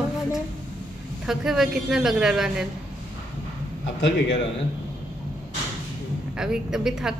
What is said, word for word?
थके हुए कितना लग रहा है रानिल? अब थके क्या रानिल? अभी अभी थक